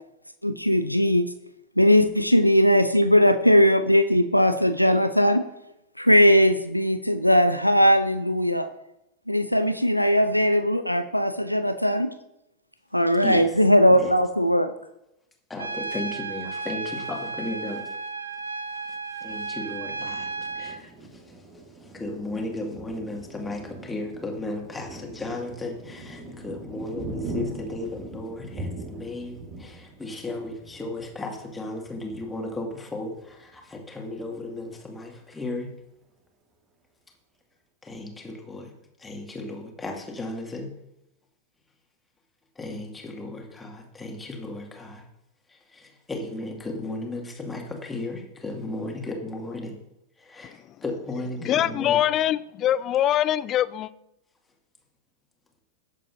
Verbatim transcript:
Thank you, Jesus. Minister Shadeen, I see Brother Perry updating Pastor Jonathan. Praise be to God. Hallelujah. Minister Michelin, are you available? Or Pastor Jonathan? All right. Yes. Head out now to work. Okay, thank you, Mayor. Thank you for opening up. Thank you, Lord God. Good morning, good morning, Minister Michael Perry. Good morning, Pastor Jonathan. Good morning. This is the day the Lord has made. We shall rejoice. Pastor Jonathan, do you want to go before I turn it over to Minister Michael Perry? Thank you, Lord. Thank you, Lord. Pastor Jonathan. Thank you, Lord God. Thank you, Lord God. Amen. Good morning, Minister Michael Perry. Good morning. Good morning. Good morning. Good, good morning. morning. Good morning. Good morning.